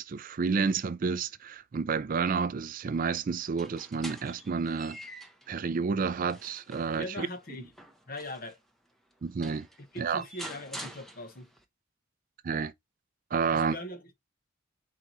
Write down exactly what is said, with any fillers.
du Freelancer bist. Und bei Burnout ist es ja meistens so, dass man erstmal eine Periode hat. Äh, ich hatte ich. Drei Jahre. Okay. Ich bin ja. schon vier Jahre aus dem Job draußen. Okay. Ähm,